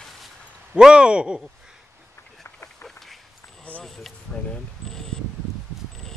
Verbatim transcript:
Whoa! This is the front end.